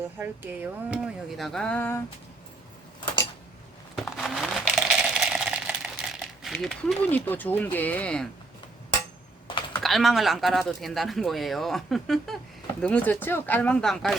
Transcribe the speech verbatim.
할게요. 여기다가 이게 풀분이 또 좋은 게 깔망을 안 깔아도 된다는 거예요. 너무 좋죠? 깔망도 안 깔고